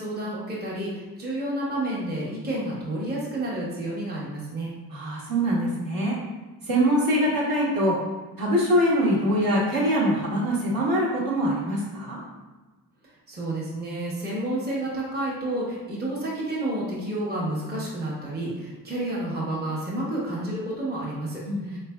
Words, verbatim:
相談を受けたり、重要な場面で意見が通りやすくなる強みがありますね。ああ、そうなんですね。専門性が高いと、他部署への移動やキャリアの幅が狭まることもありますか？そうですね。専門性が高いと移動先での適用が難しくなったり、キャリアの幅が狭く感じることもあります。うんうん。